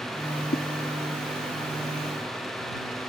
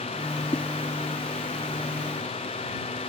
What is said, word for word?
(no speech)